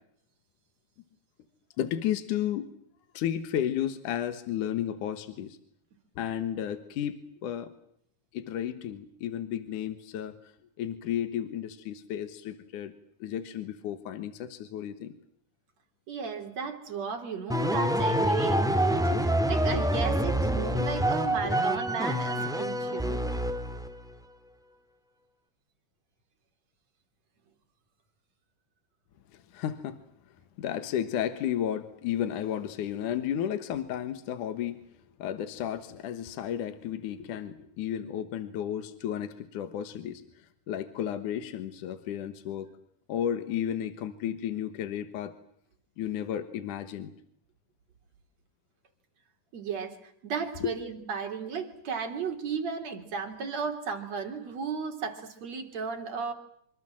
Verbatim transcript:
The trick is to treat failures as learning opportunities and uh, keep uh, iterating. Even big names uh, in creative industries face repeated rejection before finding success. What do you think? Yes, that's wow, you know, that's encouraging. Like, I guess it's more like a marathon than a sprint, you know. That's exactly what even I want to say, you know. And you know, like sometimes the hobby uh, that starts as a side activity can even open doors to unexpected opportunities like collaborations, uh, freelance work, or even a completely new career path you never imagined. Yes, that's very inspiring. Like, can you give an example of someone who successfully turned a